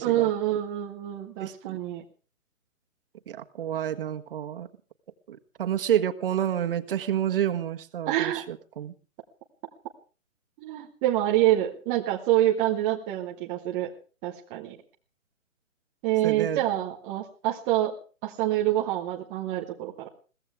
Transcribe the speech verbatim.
うんう違って。んうんうん、確かに。いや、怖い、なんか、楽しい旅行なのにめっちゃひもじい思いしたらどうしようとかも。でもあり得る。なんかそういう感じだったような気がする。確かに。ええ、じゃそれであ、あ明日明日の夜ご飯をまず考えるところから。